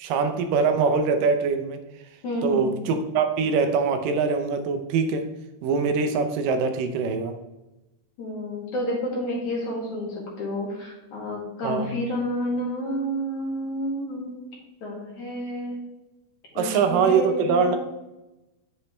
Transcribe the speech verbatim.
शांति भरा माहौल रहता है ट्रेन में, हम्म तो हम्म चुपचाप ही रहता हूँ, अकेला रहूंगा तो ठीक है, वो मेरे हिसाब से ज्यादा ठीक रहेगा। हम्म, तो देखो तुम एक ये सॉन्ग सुन सकते हो, आ, हाँ। काफिराना सा है, अच्छा, हाँ, ये तो तुझे। केदारनाथ